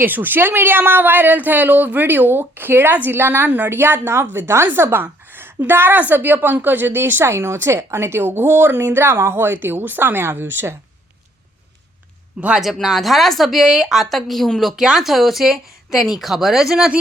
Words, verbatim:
કે સોશિયલ મીડિયામાં વાયરલ થયેલો વિડીયો ખેડા જિલ્લાના નડિયાદના વિધાનસભા ધારાસભ્ય પંકજ દેસાઈનો છે અને તેઓ ઘોર નિંદ્રામાં હોય તેવું સામે આવ્યું છે. ભાજપના ધારાસભ્યએ આતંકી હુમલો ક્યાં થયો છે તેની ખબર જ નથી.